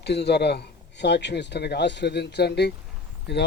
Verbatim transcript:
ద్వారా సాక్ష్యం ఇస్తానికి ఆశీర్వదించండి.